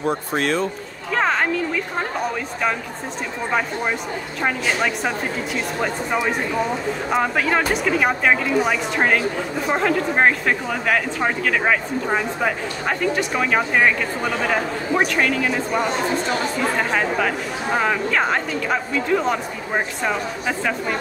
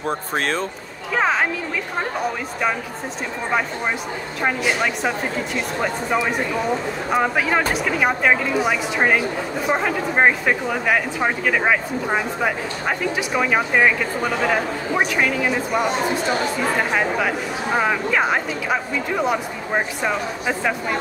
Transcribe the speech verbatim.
work for you? Yeah, I mean, we've kind of always done consistent four by fours. Trying to get like sub fifty-two splits is always a goal. Um, but you know, just getting out there, getting the legs turning. The four hundred's a very fickle event. It's hard to get it right sometimes, but I think just going out there, it gets a little bit of more training in as well because we still have a season ahead. But um, yeah, I think uh, we do a lot of speed work, so that's definitely